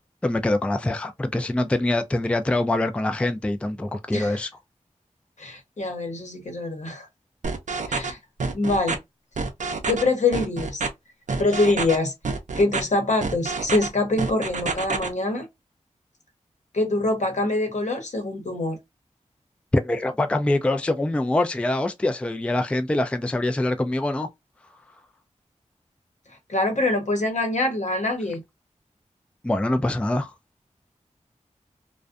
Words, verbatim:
Pues me quedo con la ceja, porque si no tenía, tendría trauma hablar con la gente y tampoco quiero eso. Ya, a ver, eso sí que es verdad. Vale, ¿qué preferirías? ¿Preferirías que tus zapatos se escapen corriendo cada mañana? ¿Que tu ropa cambie de color según tu humor? Que mi ropa cambie de color según mi humor, sería la hostia, se lo diría a la gente y la gente sabría si hablar conmigo o no. Claro, pero no puedes engañarla a nadie. Bueno, no pasa nada.